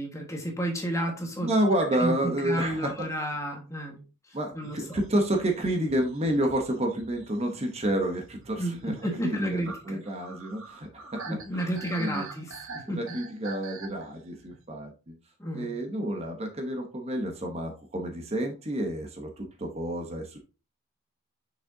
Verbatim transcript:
perché se poi celato sotto No guarda, magari un po' caldo, ehm allora eh, Ma non lo pi so. piuttosto che critiche, meglio forse un complimento non sincero che piuttosto Mh. che una critica Una in alcuni critica. casi, no? U una critica gratis. Una critica gratis, infatti. Mh. E nulla, per capire un po' meglio insomma co come ti senti e soprattutto cosa è su